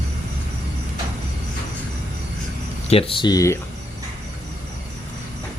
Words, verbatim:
เจ็ดสี่